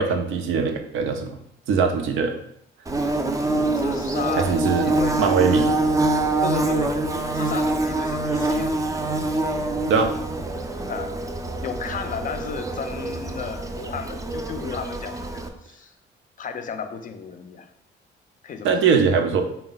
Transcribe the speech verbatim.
看 D C 的那个叫什么自杀突击的，还是你是漫威迷？对啊。有看了，但是真的他们就就如他们讲，拍的相当不尽如人意啊。可以说。但第二集还不错。